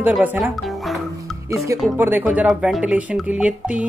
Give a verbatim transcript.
अंदर बस है ना। इसके ऊपर देखो जरा वेंटिलेशन के लिए तीन